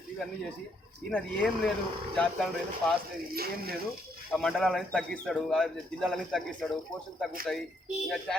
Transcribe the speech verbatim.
ఇవన్నీ చేసి ఈయన ఏం లేదు జాబితాలో లేదు, పాస్ లేదు, ఏం లేదు. ఆ మండలాలని తగ్గిస్తాడు, ఆ జిల్లాలని తగ్గిస్తాడు, పోస్టులు తగ్గుతాయి.